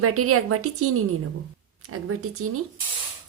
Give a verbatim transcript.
battery এক বাটি চিনি নিয়ে নেব, এক বাটি চিনি,